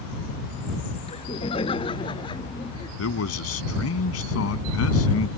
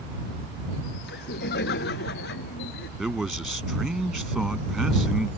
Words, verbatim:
There was a strange thought passing